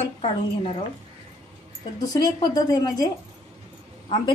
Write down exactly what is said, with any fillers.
काढून घेणार आहोत. तर दुसरी एक पद्धत आहे म्हणजे आंबे